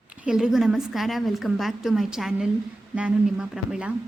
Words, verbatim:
ಎಲ್ರಿಗೂ ನಮಸ್ಕಾರ. Welcome back to my channel. ನಾನು ನಿಮ್ಮ ಪ್ರಮೀಳಾ.